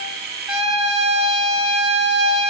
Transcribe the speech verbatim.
(no speech)